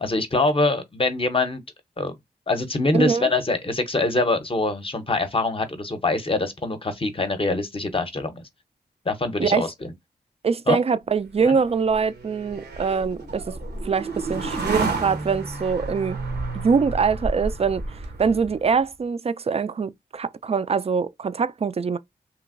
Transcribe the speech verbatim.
Also ich glaube, wenn jemand, äh, also zumindest wenn Mhm. er se sexuell selber so schon ein paar Erfahrungen hat oder so, weiß er, dass Pornografie keine realistische Darstellung ist. Davon würde ich Ja, ich, ausgehen. ich Ja? denke halt bei Ja? jüngeren Leuten ähm, ist es vielleicht ein bisschen schwierig, gerade wenn es so im Jugendalter ist, wenn, wenn so die ersten sexuellen Kon Kon also Kontaktpunkte, die man